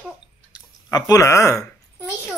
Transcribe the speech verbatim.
అప్పునా